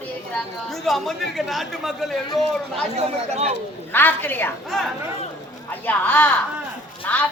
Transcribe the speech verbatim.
இங்க அமர்ந்திருக்க நாட்டு மக்கள் எல்லோரும் நாட்டிலையா ஐயா?